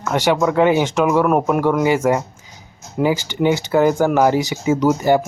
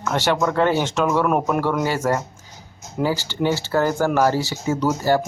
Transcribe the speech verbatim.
अशा प्रकारे इन्स्टॉल करून ओपन करून घ्यायचं आहे. नेक्स्ट नेक्स्ट करायचं नारी शक्ती दूत ॲप